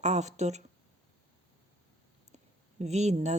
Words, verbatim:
автор. Він